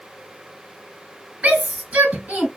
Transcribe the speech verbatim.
Mister Pink.